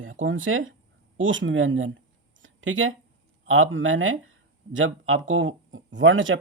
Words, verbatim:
हैं। कौन से? ऊष्म व्यंजन। ठीक है, आप मैंने जब आपको वर्ण चैप्टर